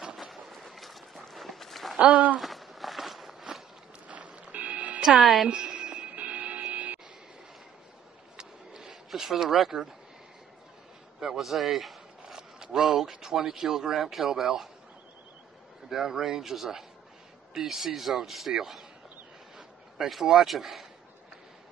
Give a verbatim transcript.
Uh, time. Just for the record, that was a Rogue twenty kilogram kettlebell, and downrange is a B C zone steel. Thanks for watching.